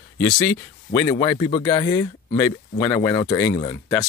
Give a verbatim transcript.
You see, when the white people got here, maybe when I went out to England, that's